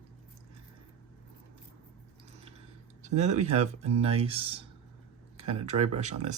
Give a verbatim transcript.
So now that we have a nice kind of dry brush on this